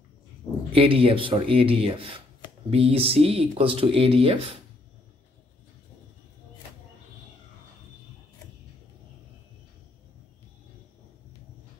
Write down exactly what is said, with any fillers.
A D F, sorry, A D F. B E C equals to A D F.